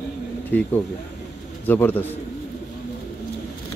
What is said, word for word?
ठीक हो गया, ज़बरदस्त।